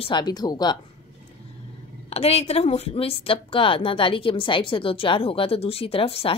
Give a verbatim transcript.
साबित होगा। अगर एक तरफ मुफ्लिस तबका नादाली के मसाइब से दो चार होगा तो दूसरी तरफ